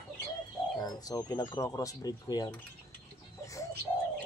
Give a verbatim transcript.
Yan. So pinag-cross breed ko yan.